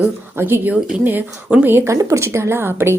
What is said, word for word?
ஐயோ என்ன உண்மையை கண்டுபிடிச்சிட்டாளா அப்படி